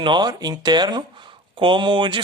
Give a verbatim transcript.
menor interno como de